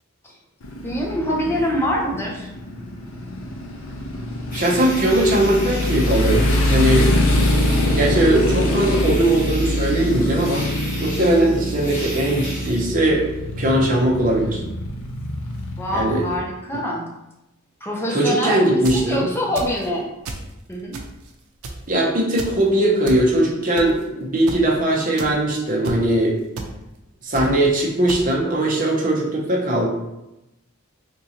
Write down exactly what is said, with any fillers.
Benim hobilerim vardır. Şahsen piyano çalmakta keyif alıyorum. Yani gerçi öyle çok fazla hobi olduğunu söyleyemeyeceğim ama muhtemelen içlerindeki en iyisi piyano çalmak olabilir. Wow, yani, harika. Profesyonel misin yoksa hobi mi? Hı hı. Ya bir tık hobiye kayıyor. Çocukken bir iki defa şey vermiştim, hani sahneye çıkmıştım ama işte o çocuklukta kaldı.